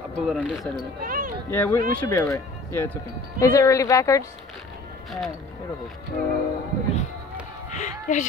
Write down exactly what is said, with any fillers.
I'll pull it on this side of it. Yeah, we, we should be alright. Yeah, it's okay. Is it really backwards? Yeah, it'll hold.